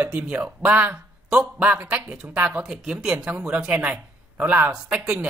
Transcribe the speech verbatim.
tìm hiểu ba top ba cái cách để chúng ta có thể kiếm tiền trong cái mùa downtrend này. Đó là staking này,